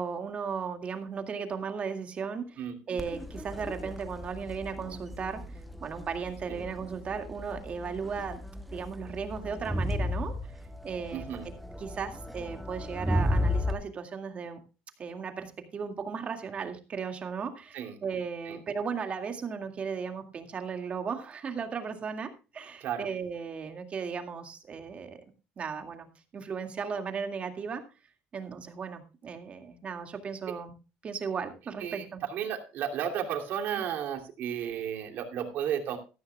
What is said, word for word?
uno, digamos, no tiene que tomar la decisión, Mm. eh, quizás de repente cuando alguien le viene a consultar, bueno, un pariente le viene a consultar, uno evalúa, digamos, los riesgos de otra manera, ¿no? Eh, Ujú. porque quizás eh, puede llegar a analizar la situación desde eh, una perspectiva un poco más racional, creo yo, ¿no? Sí, Eh, sí, pero bueno, a la vez uno no quiere, digamos, pincharle el globo a la otra persona, claro. eh, no quiere, digamos, eh, nada, bueno, influenciarlo de manera negativa. Entonces, bueno, eh, nada, yo Sí. pienso, pienso igual Es al que respecto. también la la la otra persona, eh, lo lo puede to